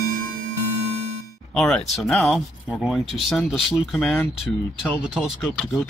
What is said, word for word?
Alright, so now we're going to send the slew command to tell the telescope to go